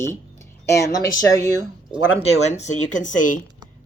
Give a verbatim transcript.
And let me show you what I'm doing so you can see.